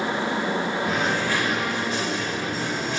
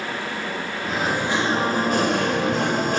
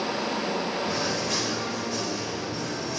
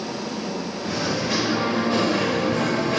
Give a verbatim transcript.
(no speech)